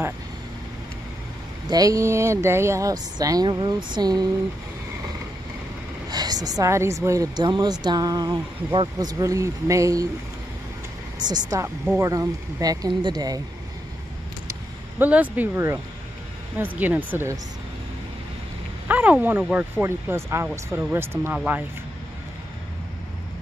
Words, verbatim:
Day in, day out, same routine. Society's way to dumb us down. Work was really made to stop boredom back in the day. But let's be real. Let's get into this. I don't want to work forty plus hours for the rest of my life.